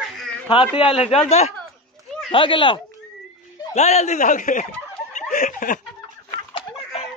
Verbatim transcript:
हाथी आले जल्दी हो गेला ला जल्दी जाओगे